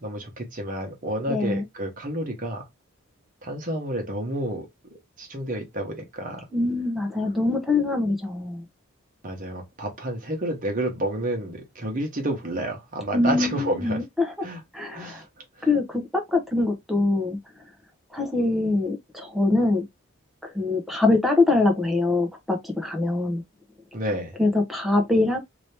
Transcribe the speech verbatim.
너무 좋겠지만 워낙에 네. 그 칼로리가 탄수화물에 너무 치중되어 있다 보니까 음, 맞아요. 너무 탄수화물이죠. 맞아요. 밥 한 세 그릇, 네 그릇 먹는 격일지도 몰라요. 아마 따지고 보면. 음, 그 국밥 같은 것도 사실 저는 그 밥을 따로 달라고 해요. 국밥집에 가면. 네. 그래서 밥이랑